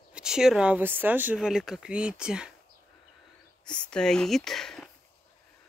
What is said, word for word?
Вчера высаживали, как видите, стоит.